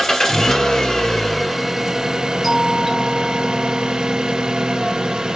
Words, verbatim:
(no speech)